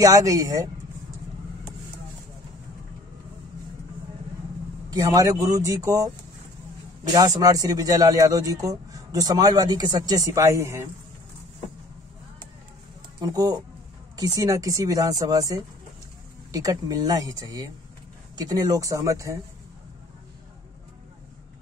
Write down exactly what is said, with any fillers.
आ गई है कि हमारे गुरु जी को, बिहार सम्राट श्री विजय लाल यादव जी को, जो समाजवादी के सच्चे सिपाही हैं, उनको किसी न किसी विधानसभा से टिकट मिलना ही चाहिए। कितने लोग सहमत हैं?